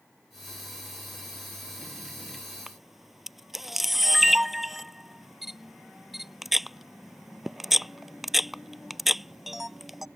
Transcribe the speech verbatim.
(no speech)